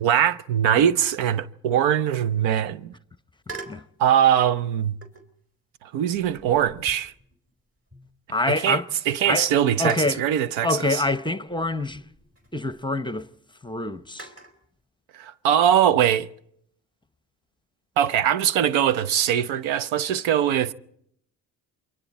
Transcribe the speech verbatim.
Black Knights and Orange Men. Um, who's even orange? I it can't. I, it can't I, still be Texas. Okay, we already did Texas. Okay, I think orange is referring to the fruits. Oh wait. Okay, I'm just gonna go with a safer guess. Let's just go with